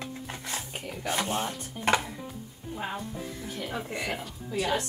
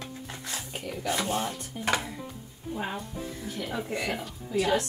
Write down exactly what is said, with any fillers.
Okay, we got a lot in here. Wow. Okay. Okay. So we got